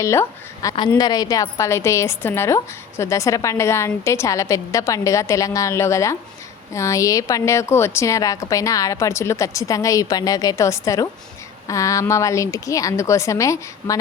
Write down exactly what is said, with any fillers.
లో అందరైతే అప్పాలు అయితే చేస్తున్నారు. సో దసరా పండుగ అంటే చాలా పెద్ద పండుగ తెలంగాణలో కదా. ఏ పండుగకు వచ్చినా రాకపోయినా ఆడపడుచులు ఖచ్చితంగా ఈ పండుగకి అయితే వస్తారు అమ్మ వాళ్ళ ఇంటికి. అందుకోసమే మన